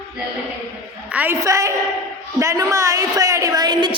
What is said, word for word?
ஐஃபை தனுமா ஐஃபை அடி வாங்கி